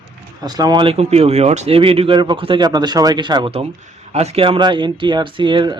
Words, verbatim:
আসসালামু আলাইকুম প্রিয় ভিউয়ার্স, এবি এডুকেটর পক্ষ থেকে আপনাদের সবাইকে স্বাগতম। আজকে আমরা এনটিআরসি এর